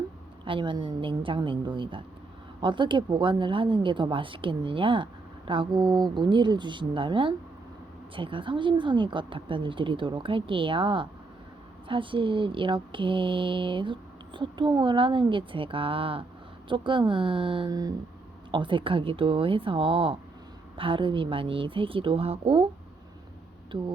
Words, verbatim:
아니면 냉장 냉동이든 어떻게 보관을 하는 게 더 맛있겠느냐 라고 문의를 주신다면 제가 성심성의껏 답변을 드리도록 할게요. 사실 이렇게 소, 소통을 하는 게 제가 조금은 어색하기도 해서 발음이 많이 새기도 하고 또